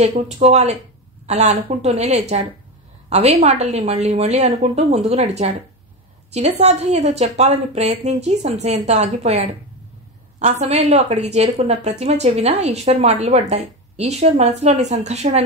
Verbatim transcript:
చేకూర్చుకోవాలి అలా అనుకుంటూనే లేచాడు. అవే మాటల్ని మళ్లీ మళ్లీ అనుకుంటూ ముందుకు నడిచాడు. చిన్నసాధు ఏదో చెప్పాలని ప్రయత్నించి సంశయంతో ఆగిపోయాడు. ఆ సమయంలో అక్కడికి చేరుకున్న ప్రతిమ చెవిన ఈశ్వర్ మాటలు పడ్డాయి. ఈశ్వర్ మనసులోని సంఘర్షణ